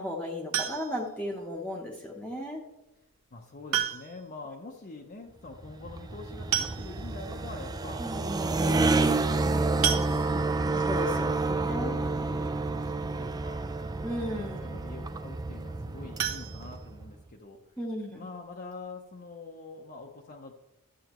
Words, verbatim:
方がいいのかななんていうのも思うんですよね。まあ、そうですね。まあ、もしね、その今後の見通しが立っているんであれば、やっぱりその方がいいのかなとはそうですよね。家を買うっていうのはすごいいいのかなと思うんですけど、うん。うん。まあ、まだその、まあ、お子さんが